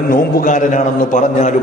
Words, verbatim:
നോമ്പുകാരനാണെന്ന് പറഞ്ഞാലും